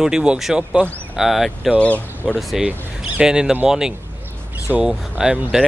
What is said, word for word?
workshop at uh, what to say ten in the morning. So I am direct